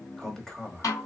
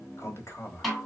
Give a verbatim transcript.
called the Kava.